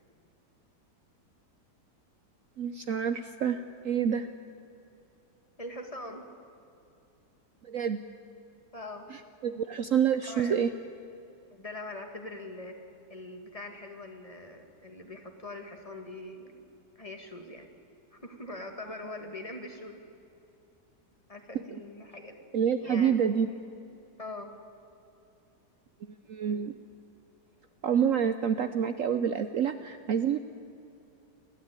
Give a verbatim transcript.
مش عارفة ايه ده. الحصان. بجد؟ اه. طب والحصان لابس ده شوز ايه؟ ده لو هنعتبر ال- البتاع الحلوة اللي اللي بيحطوها للحصان دي هي الشوز يعني. يعتبر هو اللي بينام بالشوز. عارفة انت الحاجات اللي هي الحديدة يعني. دي. اه. مم. عموما انا استمتعت معاكي قوي بالاسئلة. عايزين